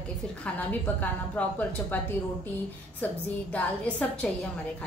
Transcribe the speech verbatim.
के फिर खाना भी पकाना, प्रॉपर चपाती, रोटी, सब्जी, दाल, ये सब चाहिए हमारे खाने।